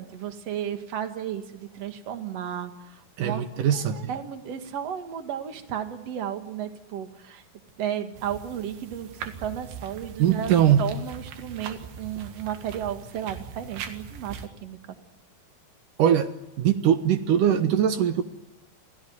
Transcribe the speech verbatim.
você fazer isso, de transformar. É uma, muito interessante. É, é só mudar o estado de algo, né? Tipo, é, algo líquido se torna sólido, então, já torna um instrumento, um, um material, sei lá, diferente. É muito massa a química. Olha, de, tu, de, tudo, de todas as coisas que eu,